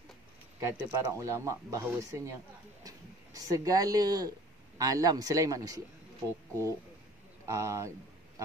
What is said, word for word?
kata para ulama bahawasanya segala alam selain manusia, pokok, uh,